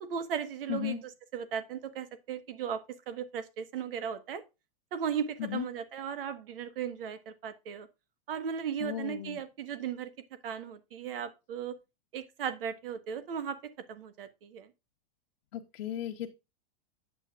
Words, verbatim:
तो वो सारी चीज़ें हुँ, लोग हुँ। एक-दूसरे से बताते हैं, तो कह सकते हैं कि जो ऑफ़िस का भी फ्रस्ट्रेशन वग़ैरह होता है, सब वहीं पे हुँ, ख़त्म हो हुँ। जाता है और आप डिनर को एन्जॉय कर पाते हो। और मतलब ये होता है ना कि ओह! आपकी जो दिन भर की थकान होती है, आप एक साथ बैठे होते हो, तो वहाँ पे ख़त्म हो जाती है। ओके, ये